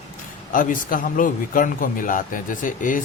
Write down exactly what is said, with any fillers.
अब इसका हम लोग विकर्ण को मिलाते हैं, जैसे ए